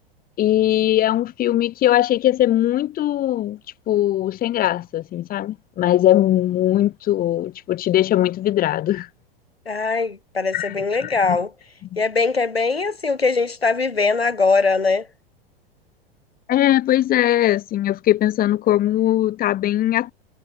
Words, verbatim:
E é um filme que eu achei que ia ser muito, tipo, sem graça, assim, sabe? Mas é muito, tipo, te deixa muito vidrado. Ai, parece ser bem legal. E é bem que é bem assim o que a gente está vivendo agora, né? É, pois é, assim, eu fiquei pensando como tá bem